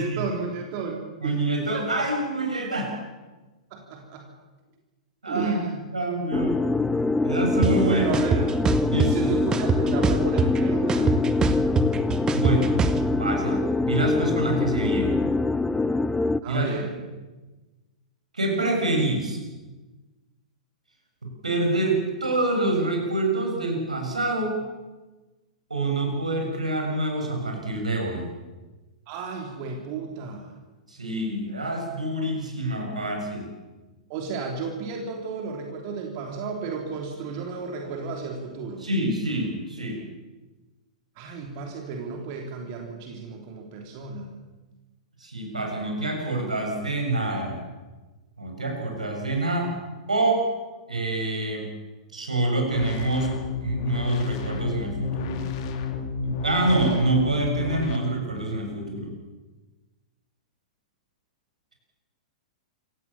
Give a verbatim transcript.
Menyetun, menyetun. Menyetun, ayo menyetun. Alhamdulillah. Langsung gue. Bueno, pasa. Y las personas que se vienen. A ver. ¿Qué preferís? ¿Perder todos los recuerdos del pasado o no poder crear nuevos a partir de hoy? Ay, hueputa. Sí, es durísima, parce. O sea, yo pierdo todos los recuerdos del pasado, pero construyo nuevos recuerdos hacia el futuro. Sí, sí, sí. Ay, parce, pero uno puede cambiar muchísimo como persona. Sí, parce, no te acordás de nada. No te acordás de nada. O eh, solo tenemos nuevos recuerdos en el futuro. Ah, no, no poder tener nuevos recuerdos en el futuro.